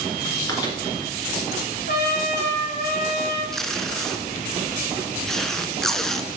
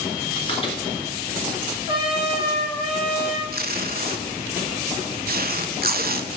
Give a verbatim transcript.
(no speech)